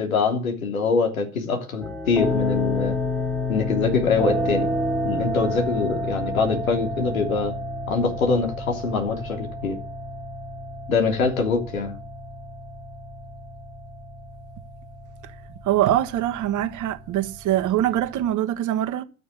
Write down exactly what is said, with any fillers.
يبقى عندك اللي هو تركيز أكتر كتير من ال- إنك تذاكر في أي وقت تاني. إن أنت وتذاكر يعني بعد الفجر كده بيبقى عندك قدرة إنك تحصل معلومات بشكل كبير. ده من خلال تجربتي يعني. هو اه صراحة معاك حق، بس هو انا جربت الموضوع ده كذا مرة.